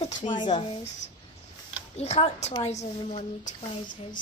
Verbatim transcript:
The tweezers. You can't tweezer them on your tweezers.